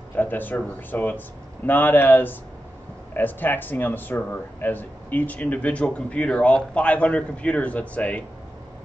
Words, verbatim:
at that server. So it's not as as taxing on the server as each individual computer, all five hundred computers, let's say,